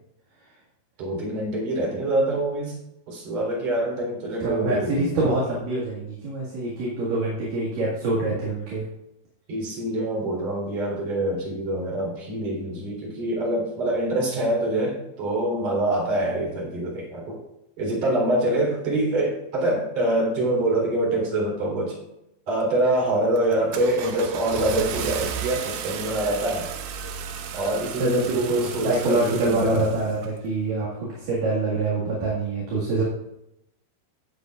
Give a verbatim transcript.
दो तीन घंटे की रहती है ज़्यादातर मूवीज, उससे ज़्यादा की आ रहा टाइम चलेगा तो वेब मूवी सीरीज तो देखने। बहुत लंबी हो जाएंगी क्यों, ऐसे एक एक दो दो घंटे के एक ही एपिसोड रहते हैं उनके। इसीलिए मैं बोल रहा हूँ कि यार तुझे वेब सीरीज वगैरह भी देखनी चाहिए, क्योंकि अगर मतलब इंटरेस्ट है तुझे तो मज़ा आता है यार ये सब चीज़ें देखने को। ये जितना लंबा चले तेरी ए, पता है अ, जो मैं बोल रहा था कि मैं टिप्स दे सकता हूँ कुछ, अ, तेरा हॉरर वगैरह पे इंटरेस्ट ऑन ज़्यादा की जाए किया सस्पेंस वगैरह रहता है, और इसी वजह से तू साइकोलॉजिकल वाला तू बता रहा था कि आपको किससे डर लग रहा है वो पता नहीं है, तो उससे